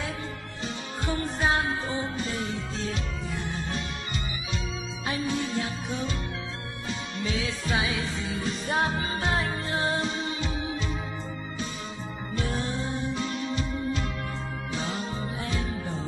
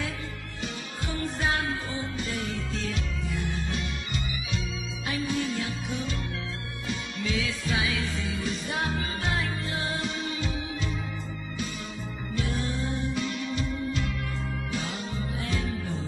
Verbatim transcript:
không dám ôm đầy tiếng nhà. Anh như nhạc câu mê say dịu dàng thanh âm nâng lòng em đầu.